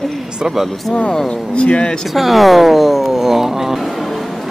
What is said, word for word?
Strabello, strabello. Ciao. Ci è sempre. Ciao.